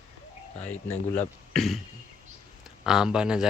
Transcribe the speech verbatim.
આ રીતના ગુલાબ આંબાના